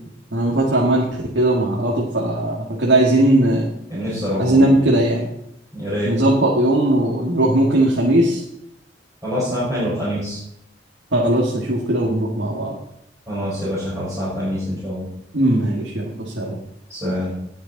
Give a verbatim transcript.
انا من فتره عملت كده مع العاطف، ف- فكده عايزين يعني نفسي اروح. عايزين نعمل كده يعني. يا ريت. نظبط يوم ونروح ممكن الخميس. خلاص، نعم، حلو الخميس. خلاص نشوف كده ونروح مع بعض. خلاص يا باشا، خلاص على الخميس ان شاء الله. ماشي، يلا سلام. سلام.